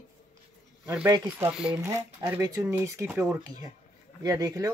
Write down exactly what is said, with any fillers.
और बैक इसका प्लेन है और वे चुन्नी इसकी प्योर की है, यह देख लो।